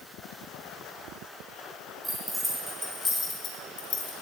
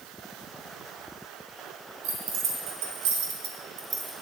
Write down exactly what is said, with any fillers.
(no speech)